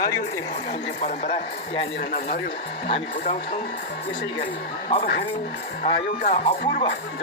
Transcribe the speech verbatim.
नरिवल चाहिँ भुटानको परम्परा यहाँनिर नरिवल हामी फुटाउँछौँ। यसै गरी अब हामी एउटा अपूर्व